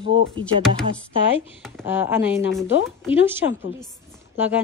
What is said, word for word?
Bu ijaza hastai ana inamudo. Inoshchampul. Lagan